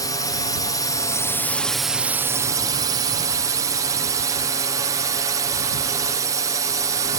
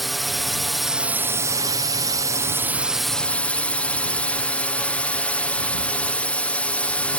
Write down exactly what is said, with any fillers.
(no speech)